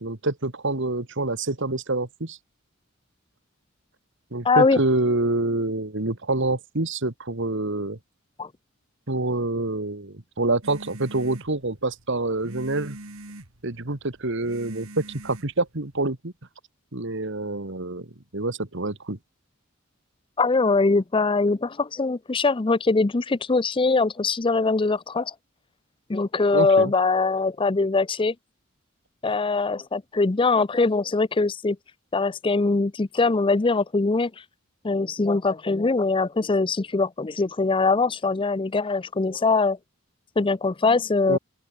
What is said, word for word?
Donc peut-être le prendre, euh, tu vois, on a sept heures d'escale en Suisse. Donc Ah peut-être oui, euh, le prendre en Suisse pour, euh, pour, euh, pour l'attente. En fait, au retour, on passe par euh, Genève. Et du coup, peut-être que, euh, bon, peut-être qu'il sera plus cher pour pour le coup. Mais, euh, mais ouais, ça pourrait être cool. ah oui, ouais, il est pas, il est pas forcément plus cher. Je vois qu'il y a des douches et tout aussi, entre six heures et vingt-deux heures trente. Donc, euh, Ok. bah, t'as des accès. Euh, ça peut être bien. Après, bon, c'est vrai que c'est, ça reste quand même inéluctable, on va dire, entre guillemets, euh, s'ils n'ont pas prévu. Mais après, ça, si tu leur, tu les préviens à l'avance, tu leur dis, ah, les gars, je connais ça, euh, c'est très bien qu'on le fasse. Euh,